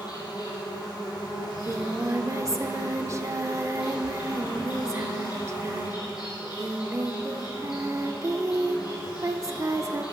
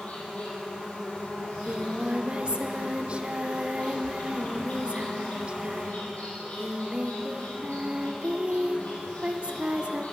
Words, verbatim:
(no speech)